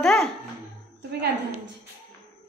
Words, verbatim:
तुम्ही काय